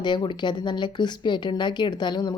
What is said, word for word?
അധികം കുടിക്കാതെ നല്ല ക്രിസ്പി ആയിട്ട് ഉണ്ടാക്കിയെടുത്താലും നമുക്ക്